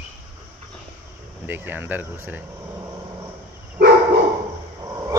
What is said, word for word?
देखिए अंदर घुस रहे।